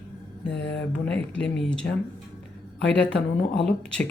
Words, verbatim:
Ee, buna eklemeyeceğim. Ayrıca onu alıp çekeceğim.